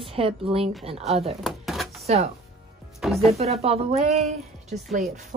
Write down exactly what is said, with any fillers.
hip length and other. So you zip it up all the way, just lay it flat.